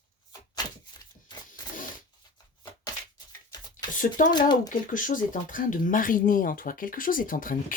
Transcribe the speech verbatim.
Ce temps-là où quelque chose est en train de mariner en toi, quelque chose est en train de